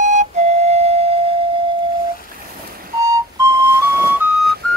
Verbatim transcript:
(no speech)